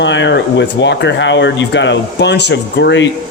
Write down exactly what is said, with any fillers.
Meyer with Walker Howard. You've got a bunch of great